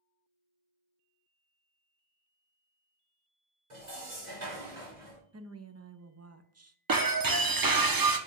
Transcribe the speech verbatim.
Henry and I will watch.